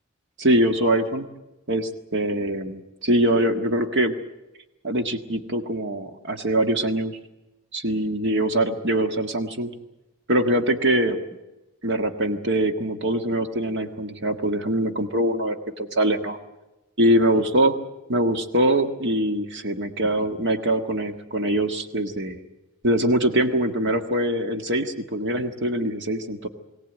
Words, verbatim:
Sí, yo uso iPhone. Este, sí, yo, yo, yo creo que de chiquito, como hace varios años, sí llegué a usar, llegué a usar Samsung. Pero fíjate que de repente, como todos los amigos tenían iPhone, dije, ah, pues déjame, me compro uno a ver qué tal sale, ¿no? Y me gustó, me gustó y se me he quedado, me he quedado con, el- con ellos desde, desde hace mucho tiempo. Mi primero fue el seis y pues mira, ya estoy en el dieciséis en todo.